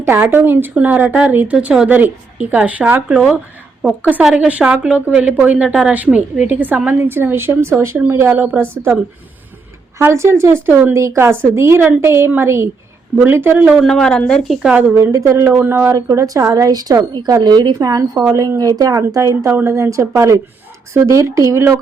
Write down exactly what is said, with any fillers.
Tattoo ఎంచుకున్నారట Ritu Chowdary. ఇక షాక్లో ఒక్కసారిగా షాక్లోకి వెళ్ళిపోయిందట రష్మి. వీటికి సంబంధించిన విషయం సోషల్ మీడియాలో ప్రస్తుతం హల్చల్ చేస్తూ ఉంది. ఇక సుధీర్ అంటే మరి బుల్లితెరలో ఉన్న వారందరికీ కాదు, వెండితెరలో ఉన్నవారికి కూడా చాలా ఇష్టం. ఇక లేడీ ఫ్యాన్ ఫాలోయింగ్ అయితే అంతా ఇంత ఉండదని చెప్పాలి. సుధీర్ టీవీలో